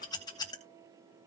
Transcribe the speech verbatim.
(no speech)